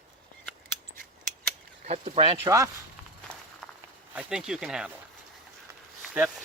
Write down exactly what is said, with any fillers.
cut the branch off. I think you can handle it. Step